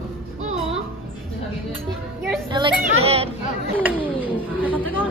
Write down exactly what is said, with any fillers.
Aww. You're so like